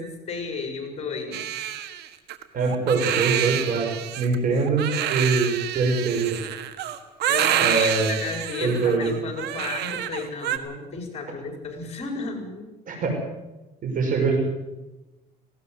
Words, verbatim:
Testei ele, o dois. É, pode ser dois, claro. Nintendo e PlayStation. É, ele tava limpando o quarto, eu falei, não, vamos testar pra ver se tá funcionando. E você chegou